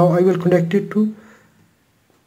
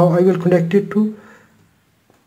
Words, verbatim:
Now I will connect it to